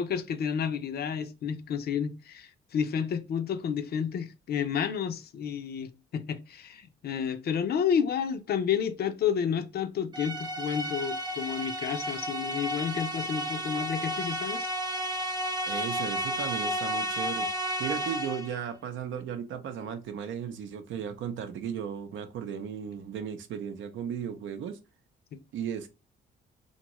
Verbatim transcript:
Jokers que te dan habilidades, tienes que conseguir diferentes puntos con diferentes eh, manos y eh, pero no, igual también y trato de no estar tanto tiempo jugando como en mi casa, sino igual intento hacer un poco más de ejercicio, ¿sabes? Eso, eso también está muy chévere. Mira que yo ya pasando, ya ahorita pasamos al tema del ejercicio, quería contarte que yo me acordé de mi, de mi experiencia con videojuegos. Sí. Y es